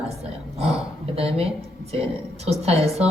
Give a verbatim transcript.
나왔어요. 어. 그 다음에 이제 조스타에서